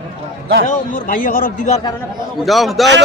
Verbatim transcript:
মোর ভাইয়া ঘরক দিবার কারণে দাও দাও